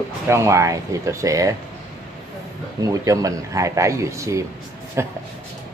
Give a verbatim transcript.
Ra ngoài thì tôi sẽ mua cho mình hai trái dừa xiêm.